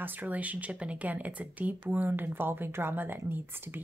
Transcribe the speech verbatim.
past relationship. And again, it's a deep wound involving drama that needs to be